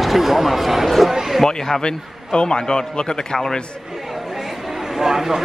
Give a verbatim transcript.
It's too warm outside. What are you having? Oh my god, look at the calories. Well, I'm not